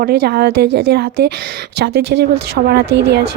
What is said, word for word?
পরে যাদের যাদের হাতে যাদের যাদের বলতে সবার হাতেই দেওয়া আছে।